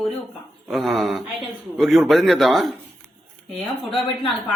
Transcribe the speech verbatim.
Okay ఇప్పుడు భజన చేద్దామా? ఏం ఫోటో పెట్టి నాకు